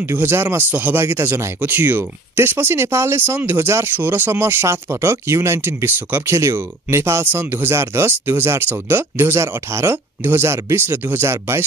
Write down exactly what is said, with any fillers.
दुई हजारमा सहभागिता जनाएको थियो। त्यसपछि नेपालले सन् दुई हजार सोह्रसम्म सात पटक यु नाइन्टिन विश्वकप खेल्यो। नेपाल सन् दुई हजार दस, दुई हजार चौध, दुई हजार अठार, दुई हजार बीस र दुई हजार बाइस